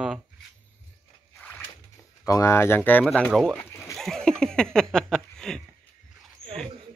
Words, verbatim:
Còn à, dàn kem nó đang rủ